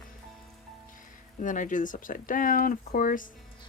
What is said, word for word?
And then I do this upside down, of course.